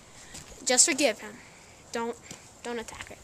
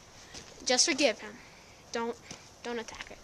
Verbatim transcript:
Just forgive him. Don't, don't attack it.